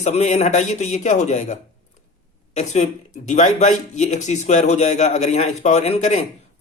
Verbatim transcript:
सब में एन हटाइए तो ये क्या हो जाएगा, एक्स डिवाइड बाई ये एक्स स्क्वायर हो जाएगा। अगर यहाँ एक्स पावर एन करें